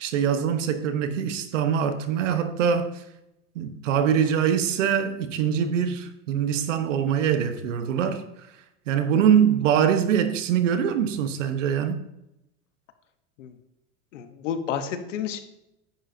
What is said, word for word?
işte yazılım sektöründeki istihdamı artırmaya, hatta tabiri caizse ikinci bir Hindistan olmayı hedefliyordular. Yani bunun bariz bir etkisini görüyor musun sence yani? Bu bahsettiğimiz